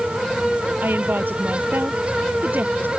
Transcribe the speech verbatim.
I invited myself, the deputy,